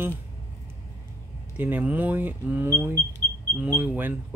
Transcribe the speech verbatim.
Tiene muy, muy, muy buen